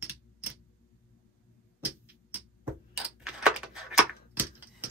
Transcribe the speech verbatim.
(no speech)